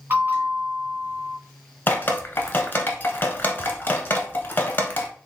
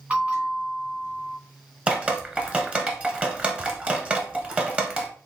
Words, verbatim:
(no speech)